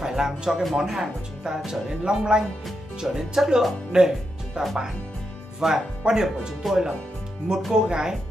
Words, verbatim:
phải làm cho cái món hàng của chúng ta trở nên long lanh, trở nên chất lượng để chúng ta bán. Và quan điểm của chúng tôi là một cô gái